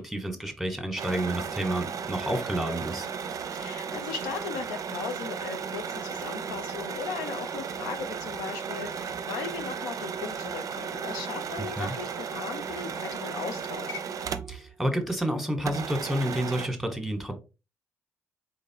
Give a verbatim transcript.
tief ins Gespräch einsteigen, wenn das Thema noch aufgeladen ist? Also starte nach der Pause mit einer kurzen Zusammenfassung oder einer offenen Frage wie zum Beispiel, wollen wir nochmal auf den Punkt zurückkommen? Das schafft einen Okay. fachlichen Rahmen für den weiteren Austausch. Aber gibt es dann auch so ein paar Situationen, in denen solche Strategien trotzdem